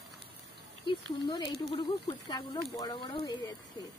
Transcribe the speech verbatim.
কি সুন্দর এইটুকুটুকু ফুচকাগুলো বড় বড় হয়ে যাচ্ছে।